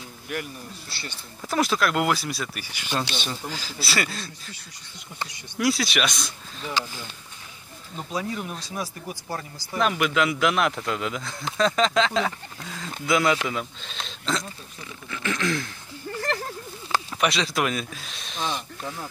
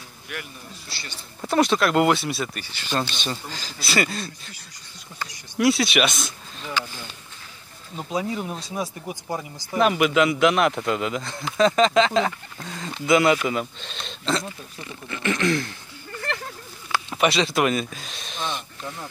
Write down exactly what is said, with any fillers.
реально существенно. Потому что как бы восемьдесят тысяч. Да, что... потому что как бы, не сейчас. Да, да. Но планируем на восемнадцатый год с парнем и ставим. Нам бы дон доната тогда, да? Доната нам. Доната? Что такое доната? Пожертвование. А, канат.